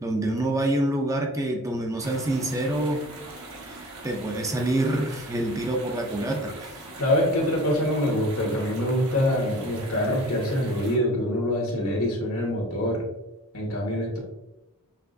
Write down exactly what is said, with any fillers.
donde uno vaya a un lugar que donde no sean sinceros, te puede salir el tiro por la culata. ¿Sabes qué otra cosa no me gusta? Que a mí me gustan los carros que hacen ruido, que uno lo acelera y suena el motor. En cambio, esto,